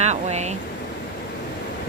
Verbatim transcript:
that way.